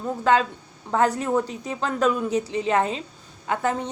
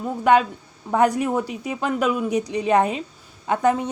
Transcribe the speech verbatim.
मूग डाळ भाजली होती ते पण दळून घेतलेली आहे. आता मी